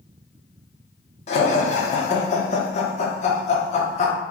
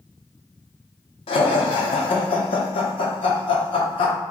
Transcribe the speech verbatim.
(no speech)